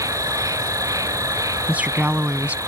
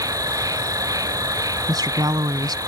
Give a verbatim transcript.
Mister Galloway was